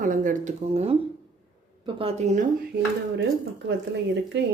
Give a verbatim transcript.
கலந்து எடுத்துக்கோங்க. இப்போ பார்த்தீங்கன்னா இந்த ஒரு பக்குவத்தில் இருக்குது.